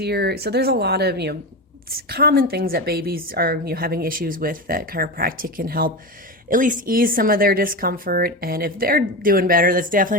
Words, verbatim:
You're, so there's a lot of, you know, common things that babies are, you know, having issues with that chiropractic can help at least ease some of their discomfort. And if they're doing better, that's definitely